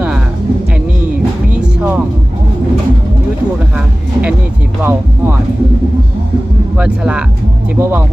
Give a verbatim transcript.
แอนนี่มีช่อง ยูทูบ นะคะแอนนี่ที่เว้าฮอดวัชระที่บ่เว้า